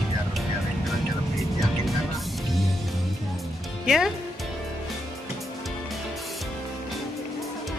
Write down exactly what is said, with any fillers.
biar biar iklannya lebih meyakinkan lah. Ya.